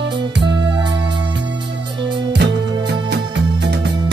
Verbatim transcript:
(no speech)